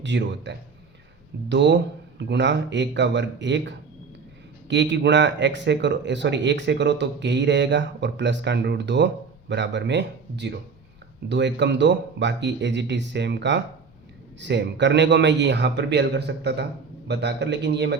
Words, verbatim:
Zero होता है। दो गुणा एक का वर्ग एक, के की गुणा एक्स से करो सॉरी एक से करो तो के ही रहेगा और प्लस का अंडर रूट दो बराबर में जीरो। दो एक कम दो, बाकी एज इट इज सेम का सेम। करने को मैं ये यहाँ पर भी हल कर सकता था बताकर, लेकिन ये मैं